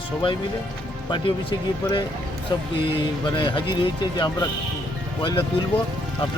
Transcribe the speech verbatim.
সবাই মিলে পার্টি অফিসে গিয়ে পরে সব মানে হাজির হয়েছে যে আমরা পয়লা তুলব।